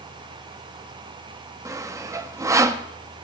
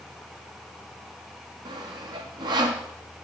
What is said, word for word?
(no speech)